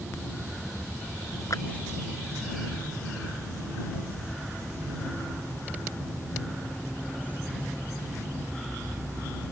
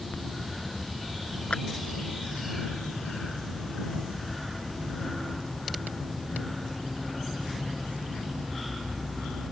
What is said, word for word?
(no speech)